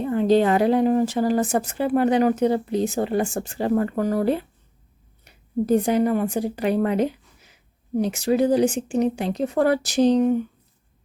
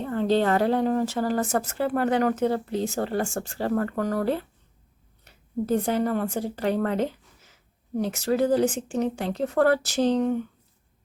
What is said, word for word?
ಹಾಗೆ ಯಾರೆಲ್ಲ ನನ್ನ ಚಾನಲ್ನ ಸಬ್ಸ್ಕ್ರೈಬ್ ಮಾಡದೆ ನೋಡ್ತೀರಾ ಪ್ಲೀಸ್ ಅವರೆಲ್ಲ ಸಬ್ಸ್ಕ್ರೈಬ್ ಮಾಡ್ಕೊಂಡು ನೋಡಿ, ಡಿಸೈನ್ನ ಒಂದ್ಸರಿ ಟ್ರೈ ಮಾಡಿ. ನೆಕ್ಸ್ಟ್ ವಿಡಿಯೋದಲ್ಲಿ ಸಿಗ್ತೀನಿ. Thank you for watching.